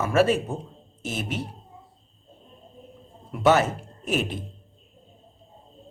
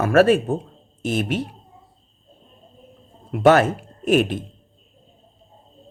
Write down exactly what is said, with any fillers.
আমরা দেখব A B by AD.